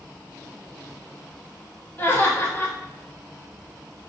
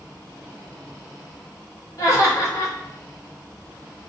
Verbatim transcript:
(no speech)